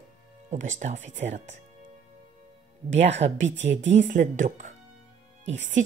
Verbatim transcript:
обеща офицерът. Бяха бити един след друг и всички